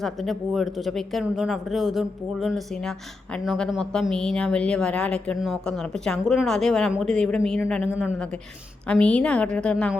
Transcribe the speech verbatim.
സത്തിൻ്റെ പൂവ് എടുത്തു വെച്ചു. അപ്പോൾ ഇക്ക എന്തുകൊണ്ട് അവിടെ ഒരു ഇതുകൊണ്ട് പൂളുകൊണ്ട് സീന അത് നോക്കാത്ത മൊത്തം മീനാ വലിയ വരാലൊക്കെ ഉണ്ട് നോക്കാൻ തുടങ്ങി. അപ്പോൾ ചങ്കുറിനോട് അതേ വരാം അങ്ങോട്ട് ഇത് ഇവിടെ മീനുണ്ട് അനങ്ങുന്നുണ്ടെന്നൊക്കെ. ആ മീനാകട്ടെ എടുത്ത് കിടന്ന് അങ്ങോട്ട്